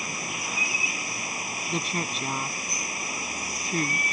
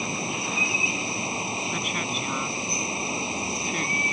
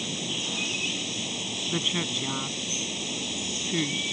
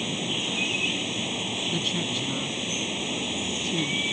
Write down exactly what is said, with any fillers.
Good shot, John. Two.